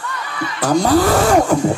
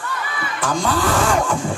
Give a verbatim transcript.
Amal, amal.